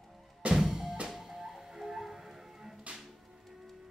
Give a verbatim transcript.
(no speech)